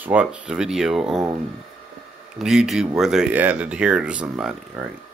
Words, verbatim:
Watched a video on YouTube where they added hair to somebody, right?